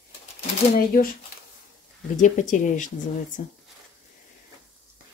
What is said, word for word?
Где найдешь, где потеряешь, называется.